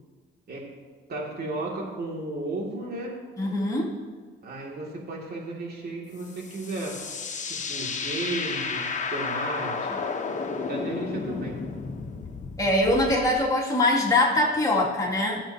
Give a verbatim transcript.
É tapioca com ovo, né? Uhum. Aí você pode fazer o recheio que você quiser. Tipo, queijo, tomate. Fica delícia também. É, eu, na verdade, eu gosto mais da tapioca, né?